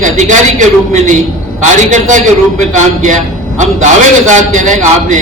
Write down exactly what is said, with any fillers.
अधिकारी के रूप में नहीं, कार्यकर्ता के रूप में काम किया। हम दावे के साथ कह रहे हैं आपने